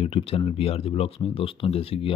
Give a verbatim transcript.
YouTube channel B R J blogs में। दोस्तों जैसे कि